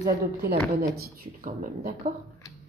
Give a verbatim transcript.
Vous adoptez la bonne attitude quand même, d'accord?